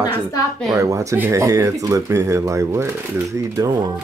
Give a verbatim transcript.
Watching, not stopping. Right, watching their hands slip in here like, what is he doing?